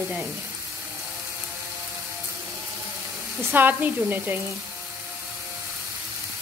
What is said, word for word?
जाएंगे, साथ नहीं जुड़ने चाहिए।